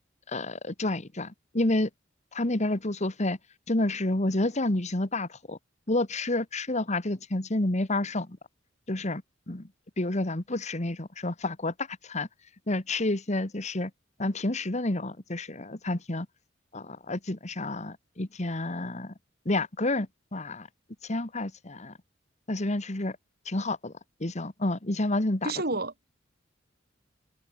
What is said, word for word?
呃转一转，因为他那边的住宿费真的是我觉得占旅行的大头。除了吃吃的话，这个钱其实你没法省的。就是嗯，比如说咱们不吃那种说法国大餐，呃，吃一些就是咱平时的那种就是餐厅，呃，基本上一天两个人哇，一千块钱，再随便吃吃挺好的了，已经，嗯，以前完全打不住。但是我